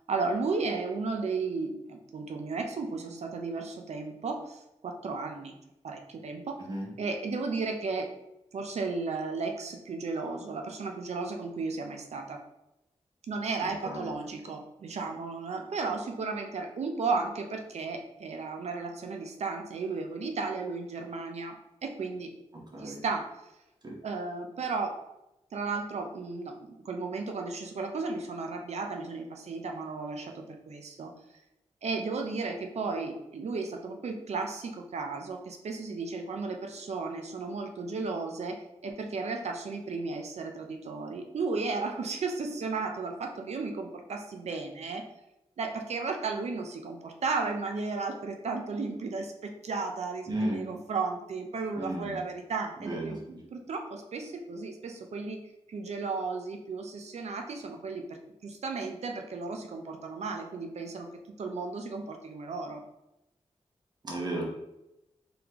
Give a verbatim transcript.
Allora, lui è uno dei appunto un mio ex con cui son stata diverso tempo, quattro anni, cioè parecchio tempo, Mh-mh. e e devo dire che forse il l'ex più geloso, la persona più gelosa con cui io sia mai stata. Non era, eh, Okay. patologico, diciamo, non però sicuramente era un po' anche perché era una relazione a distanza. Io vivevo in Italia, lui in Germania e quindi ci Okay. sta. Sì. Uhm, però tra l'altro, mhmm, no, in quel momento quando è successo quella cosa mi sono arrabbiata, mi sono infastidita, ma non l'ho lasciato per questo. E devo dire che poi lui è stato proprio il classico caso che spesso si dice che quando le persone sono molto gelose è perché in realtà sono i primi a essere traditori. Lui era così ossessionato dal fatto che io mi comportassi bene, dai, perché in realtà lui non si comportava in maniera altrettanto limpida e specchiata ris nei miei Mh. confronti. Poi è venuta fuori la Mh. verità ed è Vero, e sì. purtroppo spesso è così, spesso quelli più gelosi, più ossessionati sono quelli per giustamente perché loro si comportano male, quindi pensano che tutto il mondo si comporti come loro. È vero.